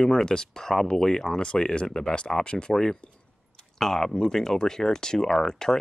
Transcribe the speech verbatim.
consumer, this probably honestly isn't the best option for you. Uh, moving over here to our turret